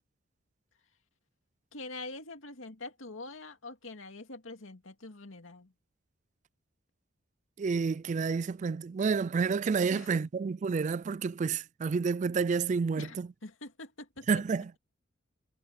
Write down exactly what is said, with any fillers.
Que nadie se presente a tu boda o que nadie se presente a tu funeral. Eh, que nadie se presente. Bueno, prefiero que nadie se presente a mi funeral porque pues a fin de cuentas ya estoy muerto.